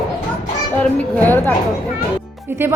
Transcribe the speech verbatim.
तर मी घर दाखवते. इथे